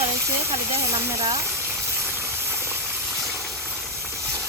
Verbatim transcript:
হয়েছে, খালি দেখেন আপনারা